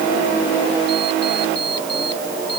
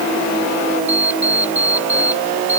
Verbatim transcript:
(no speech)